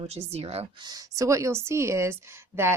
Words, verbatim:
which is zero. So what you'll see is that